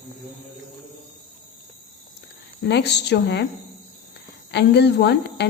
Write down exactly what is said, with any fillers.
next जो है angle one and